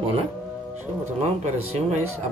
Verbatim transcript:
Bom, né? Show, vou tomar um pedacinho, mas